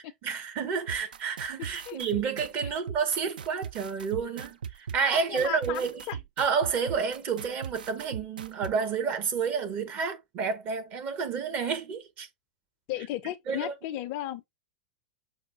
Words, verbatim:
Nhìn cái cái cái nước nó xiết quá trời luôn á. À Ê, em nhớ nhưng mà khoan rồi. Ờ, ông sếp của em chụp cho em một tấm hình ở đoạn dưới đoạn suối ở dưới thác đẹp đẹp em vẫn còn giữ này. chị thì thích nhất cái gì biết không?